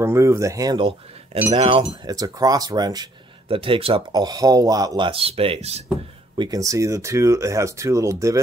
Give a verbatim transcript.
remove the handle, and now it's a cross wrench that takes up a whole lot less space. We can see the two, it has two little divots